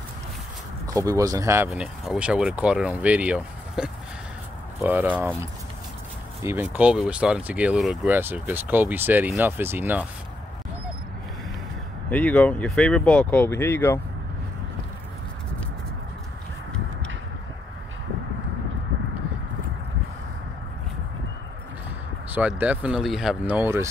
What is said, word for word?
Kobe wasn't having it. I wish I would have caught it on video. But um, even Kobe was starting to get a little aggressive because Kobe said enough is enough. Here you go. Your favorite ball, Kobe. Here you go. So I definitely have noticed